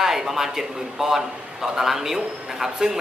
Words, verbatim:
ได้ประมาณ เจ็ดหมื่น ปอนด์ต่อตารางนิ้วนะครับซึ่ง